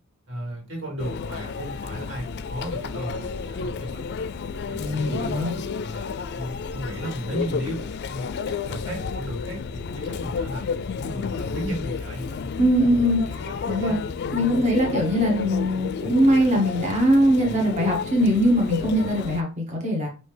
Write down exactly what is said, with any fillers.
Ờ, cái con đường mà không phải ai cũng có được luôn. Ừm, nó nó mình nghĩ là mình thấy nhiều điều và các con đường khác thì chắc là nếu như mình phải Ừm, ừm, ừm. Đúng rồi. Mình cũng thấy là, kiểu như là, ừm, cũng may là mình đã nhận ra được bài học, chứ nếu như mà mình không nhận ra được bài học thì có thể là